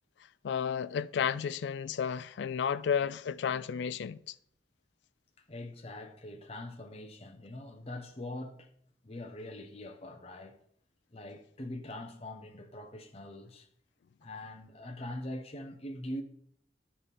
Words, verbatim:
uh, a transitions uh, and not uh, a transformations. Exactly, transformation. You know, that's what we are really here for, right? Like to be transformed into professionals, and a transaction it gives